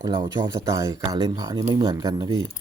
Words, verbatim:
คนเราชอบสไตล์การเล่นพระนี่ไม่เหมือนกันนะพี่